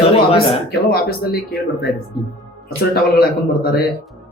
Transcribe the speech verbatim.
ಕೆಲವು ಆಫೀಸ್ ಕೆಲವು ಆಫೀಸ್ನಲ್ಲಿ ಕೇಳಿ ಬರ್ತಾ ಇದೆ ಹಸಿರು ಟವಲ್ಗಳು ಹಾಕೊಂಡ್ ಬರ್ತಾರೆ,